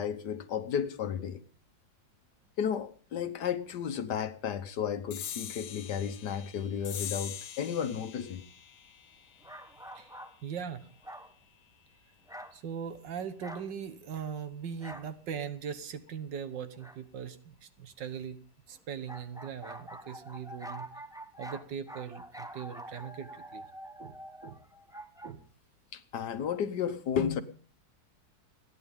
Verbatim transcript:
lives with objects for a day. You know, like I'd choose a backpack so I could secretly carry snacks everywhere without anyone noticing. Yeah, so I'll totally uh, be in a pen, just sitting there watching people st- struggling, spelling and grammar, occasionally rolling off the table, uh, table dramatically. And what if your phone